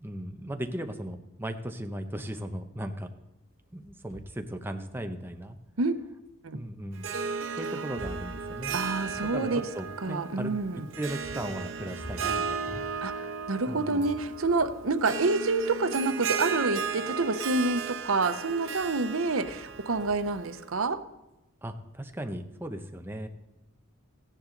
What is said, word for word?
うんまあ、できればその毎年毎年そのなんかその季節を感じたいみたいな、うんうんうん、そういうところがあるんですよね。ああ、そうですか。ね、うある一定ん。の期間は暮らしたいなみたいな。あ、なるほどね。そのなんか永住とかじゃなくて、ある一定、例えば数年とか、そんな単位でお考えなんですか？あ、確かにそうですよね。